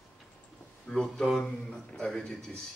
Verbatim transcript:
L'automne avait été si